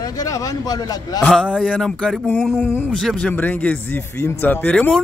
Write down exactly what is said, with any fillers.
Haya na mkaribu hunu mshemshe mrenge zifi mtsapere